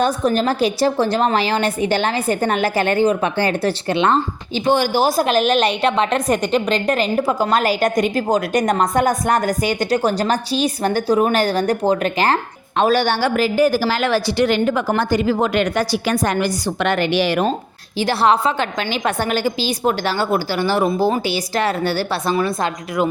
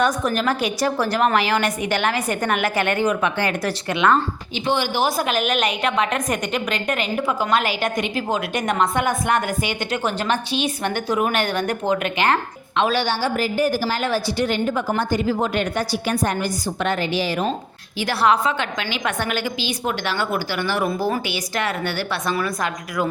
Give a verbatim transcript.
Sauce, கொஞ்சமாக ketchup, கொஞ்சமாக mayonnaise இதெல்லாமே சேர்த்து நல்லா கிளறி ஒரு பக்கம் எடுத்து வச்சுக்கலாம். இப்போ ஒரு தோசை கல்லில் லைட்டாக பட்டர் சேர்த்துட்டு ப்ரெட்டை ரெண்டு பக்கமாக லைட்டாக திருப்பி போட்டுட்டு இந்த மசாலாஸ்லாம் அதில் சேர்த்துட்டு கொஞ்சமாக சீஸ் வந்து துருவுனது வந்து போட்டிருக்கேன். அவ்வளோதாங்க. ப்ரெட்டு இதுக்கு மேலே வச்சுட்டு ரெண்டு பக்கமாக திருப்பி போட்டு எடுத்தால் சிக்கன் சாண்ட்விச் சூப்பராக ரெடி ஆயிரும். இதை ஹாஃபாக கட் பண்ணி பசங்களுக்கு பீஸ் போட்டு தாங்க கொடுத்துருந்தோம். ரொம்பவும் டேஸ்ட்டாக இருந்தது. பசங்களும் சாப்பிட்டுட்டு ரொம்ப